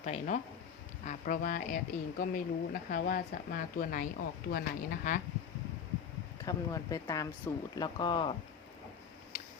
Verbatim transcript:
ไปเนาะอ่าเพราะว่าแอดเองก็ไม่รู้นะคะว่าจะมาตัวไหนออกตัวไหนนะคะคำนวณไปตามสูตรแล้วก็